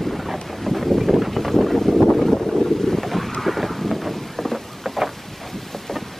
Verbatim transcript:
(no speech)